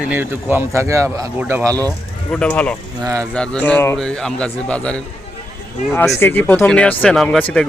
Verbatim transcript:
একটু কম থাকে, গুড়টা ভালো, গুড়টা ভালো, হ্যাঁ, যার জন্য আম গাছি বাজারের। আজকে কি প্রথম নিয়ে আসছেন আম গাছিতে?